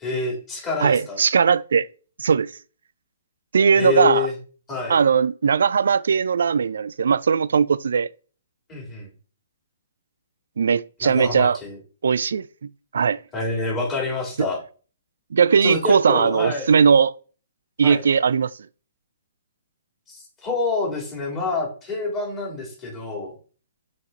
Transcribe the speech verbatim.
ええ、力はい、ですか？力って、そうです。っていうのが、ええ、はい。あの、長浜系のラーメンになるんですけど、ま、それも豚骨でうんうん。めっちゃ長めちゃ浜系。美味しいです。はい。ええ、分かりましで、た。逆ちょっとにコウさん、あ結構の、お勧はい。めのはい。家系あります？そうですね、まあ、定番なんですけど